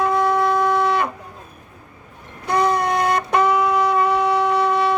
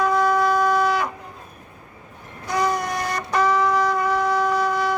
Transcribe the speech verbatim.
(no speech)